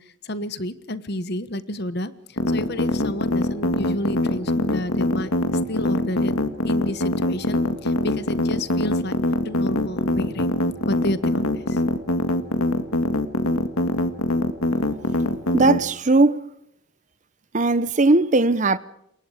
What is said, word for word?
something sweet and fizzy like the soda. So even if someone doesn't usually drink soda, they might still order it in this situation because it just feels like the normal pairing. What do you think on this? That's true. And the same thing happens.